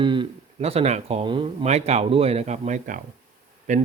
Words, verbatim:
ลักษณะของไม้เก่าด้วยนะครับไม้เก่า